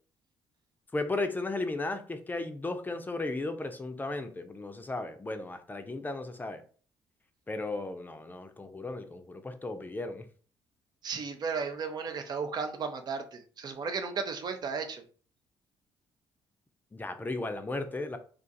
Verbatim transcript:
Fue por escenas eliminadas, que es que hay dos que han sobrevivido presuntamente, pero no se sabe. Bueno, hasta la quinta no se sabe. Pero no, no, el conjuro, en el conjuro pues todos vivieron. Sí, pero hay un demonio que está buscando para matarte. Se supone que nunca te suelta, de hecho. Ya, pero igual la muerte, la,